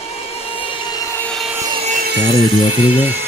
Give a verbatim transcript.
Cara, idiota, né?